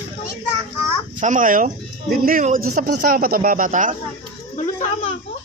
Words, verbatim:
Dito ako. Sama kayo? Hindi, sasama pa ito ba, bata? Sama ako.